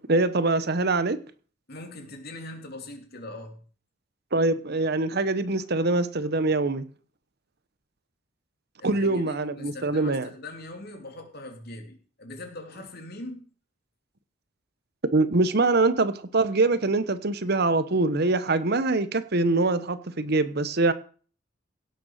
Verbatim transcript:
ايه، طب اسهلها عليك. ممكن تديني هنت بسيط كده؟ اه. طيب يعني الحاجة دي بنستخدمها استخدام يومي، كل الحاجة يوم دي معانا بنستخدمها بنستخدمها يعني. استخدام يومي وبحطها في جيبي، بتبدأ بحرف الميم. مش معنى ان انت بتحطها في جيبك ان انت بتمشي بيها على طول، هي حجمها يكفي ان هو يتحط في الجيب بس يعني.